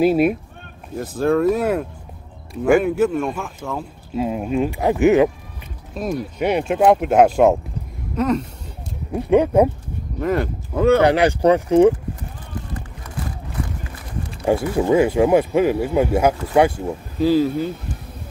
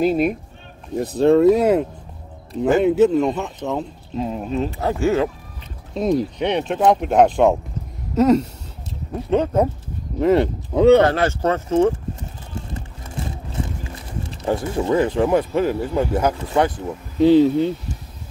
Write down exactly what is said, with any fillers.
Nene. Yes, sir, yeah. And I ain't getting no hot sauce. Mm-hmm. That's good. Mm. Shan took off with the hot sauce. Mm. It's good, though. Man. Oh, yeah. Got a nice crunch to it. I said, it's a red, so I must put it in. This must be a hot and spicy one. Mm-hmm.